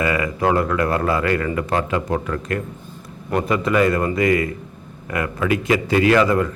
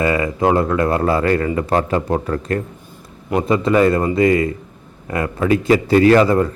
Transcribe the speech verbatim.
தோழர்களுடைய வரலாறு ரெண்டு பார்ட்டாக போட்டிருக்கு. மொத்தத்தில் இதை வந்து படிக்க தெரியாதவர்கள்